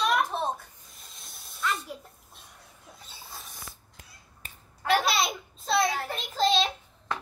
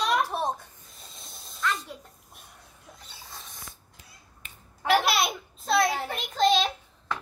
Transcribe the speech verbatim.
talk. I get it. Okay, so it's pretty clear.